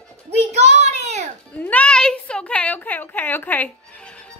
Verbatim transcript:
We got him! Nice! Okay, okay, okay, okay.